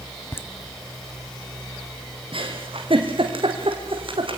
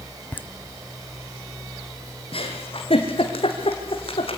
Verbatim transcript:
(no speech)